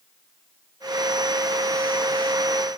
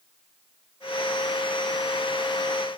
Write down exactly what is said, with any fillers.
(no speech)